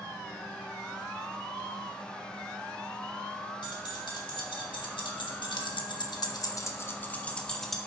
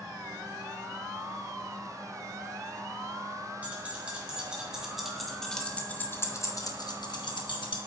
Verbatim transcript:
(no speech)